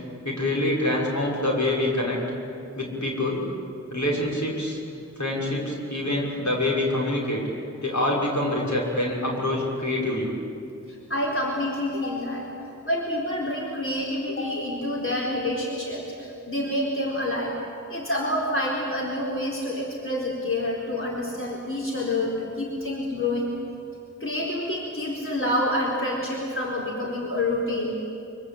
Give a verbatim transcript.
It really transforms the way we connect with people, relationships, friendships, even the way we communicate. They all become richer when approached creatively. I completely feel that. When people bring creativity into their relationships, they make them alive. It's about finding a new ways to express care, to understand each other, to keep things growing. Creativity keeps the love and friendship from becoming a routine.